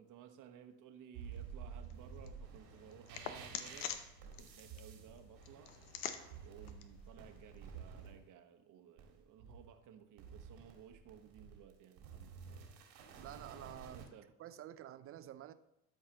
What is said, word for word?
كنت مثلا هي بتقول لي اطلع هات بره، فكنت بروح اطلع كده، كنت خايف قوي بقى بطلع واقوم طالع جري بقى راجع الاوضه. يعني الموضوع كان مخيف، بس هم مبقوش موجودين دلوقتي يعني. لا انا انا انت كويس قوي، كان عندنا زمان